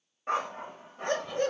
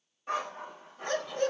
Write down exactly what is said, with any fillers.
(no speech)